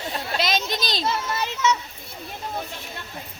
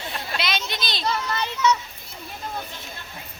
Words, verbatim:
बहन जी नहीं